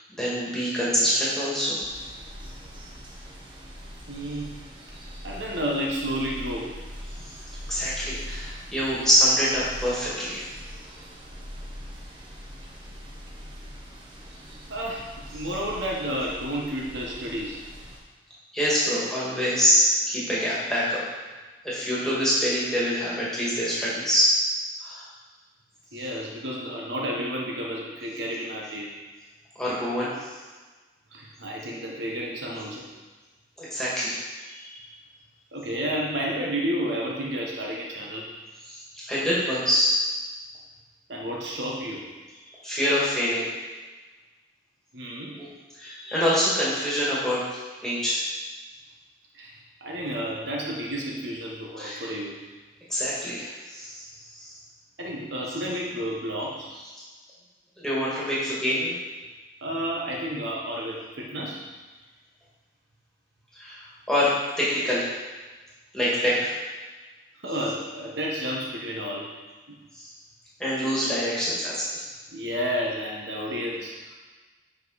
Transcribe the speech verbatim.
Then be consistent also. Mm, and then uh, like slowly grow. Exactly. You summed it up perfectly. Uh, it's more about that uh, don't quit the studies. Yes, bro. Always keep a gap backup. If YouTube is failing, they will have at least their studies. Yes, because uh, not everyone becomes a ca- charity athlete. Or Bhuvan. I think the cricket son also. Exactly. Okay, and by the way, did you ever think of starting a channel? I did once. And what stopped you? Fear of failing. Hmm. And also confusion about niche. I think uh, that's the biggest confusion for, uh, for you. Exactly. I think uh, should I make uh, vlogs? Do you want to make for gaming? Uh, I think uh, or with fitness. Or technical, like tech, Uh, that jumps between all. and loose directions as well. Yes, and the audience.